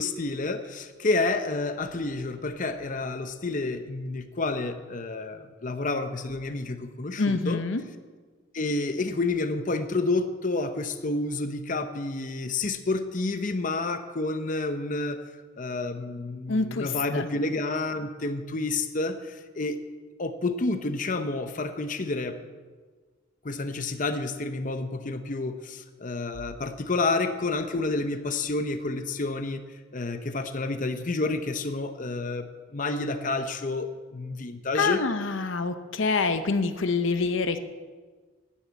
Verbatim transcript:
stile che è uh, athleisure, perché era lo stile nel quale uh, lavoravano queste due mie amiche che ho conosciuto. Mm-hmm. E, e che quindi mi hanno un po' introdotto a questo uso di capi sì sportivi ma con un, um, un twist. Una vibe più elegante, un twist, e ho potuto, diciamo, far coincidere questa necessità di vestirmi in modo un pochino più uh, particolare con anche una delle mie passioni e collezioni uh, che faccio nella vita di tutti i giorni, che sono uh, maglie da calcio vintage. Ah, ok, quindi quelle vere